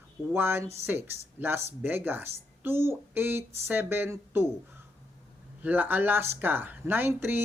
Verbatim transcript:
one six. Las Vegas two eight seven two. Alaska nine three